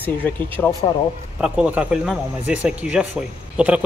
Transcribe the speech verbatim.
seja aqui, tirar o farol para colocar com ele na mão, mas esse aqui já foi. Outra coisa